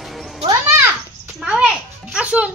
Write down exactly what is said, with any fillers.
ও মা, মা ওই আসুন।